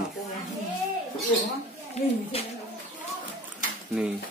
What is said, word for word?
nih